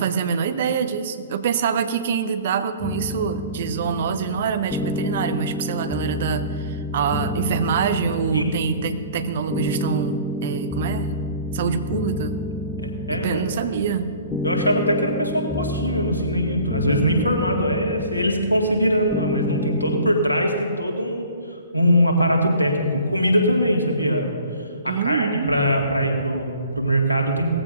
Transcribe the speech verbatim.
fazia a menor ideia disso. Eu pensava que quem lidava com isso de zoonose não era médico veterinário, mas, tipo, sei lá, a galera da a enfermagem ou tem te tecnólogo de gestão, é, como é? Saúde pública. Eu não sabia. Eu acho que até que são positivos, assim. Às vezes nem formado, eles se consideram, mas tem todo por trás, todo um aparato técnico. Comida também, sabia? A carne para ir no mercado tem